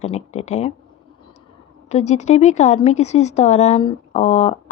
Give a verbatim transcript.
Connected है। तो जितने भी कार्मिक इस दौरान और